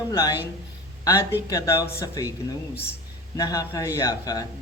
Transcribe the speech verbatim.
Line, adik ka daw sa fake news. Nakakahiya ka.